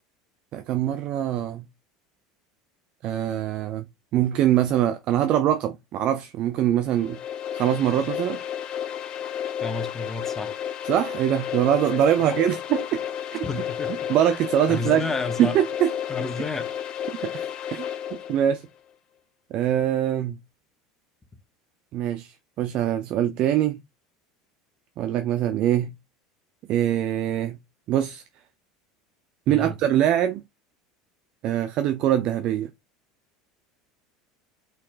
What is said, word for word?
لا كم مرة. آه ممكن مثلا انا هضرب رقم معرفش، ممكن مثلا خمس مرات مثلا. خمس مرات صح. صح، ايه ده ده أنا ضاربها كده. بركة صلاة الفجر. ارزاق صح. ارزاق. ماشي. آه ماشي، خش على سؤال تاني. اقول لك مثلا ايه. إيه بص، مين مم. اكتر لاعب آه خد الكرة الذهبية؟